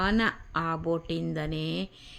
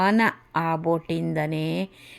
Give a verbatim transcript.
ಜ್ಞಾನ ಆ ಬೋಟಿಂದನೇ